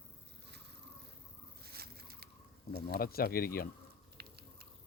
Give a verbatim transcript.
നിറച്ചാക്കിയിരിക്കുകയാണ്.